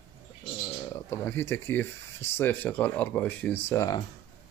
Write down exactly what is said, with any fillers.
طبعا في تكييف في الصيف شغال أربعة وعشرين ساعة،